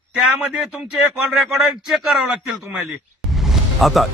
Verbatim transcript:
त्यामध्ये तुमचे call record check करावं लागतील तुम्हाला. आता